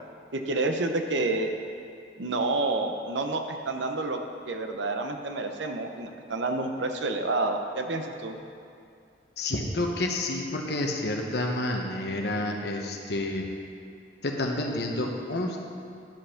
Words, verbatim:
que quiere decir de que no, no nos están dando lo que verdaderamente merecemos y nos están dando un precio elevado. ¿Qué piensas tú? Siento que sí, porque de cierta manera, este, te están vendiendo un